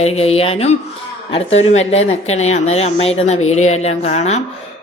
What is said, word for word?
ചെയ്യാനും അടുത്തൊരു മെല്ലെ നിൽക്കണേ. അന്നേരം അമ്മയിടുന്ന വീഡിയോ എല്ലാം കാണാം.